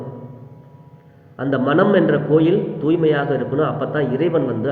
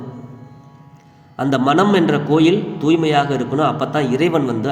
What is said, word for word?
அந்த மனம் என்ற கோயில் தூய்மையாக இருக்கணும். அப்போ தான் இறைவன் வந்து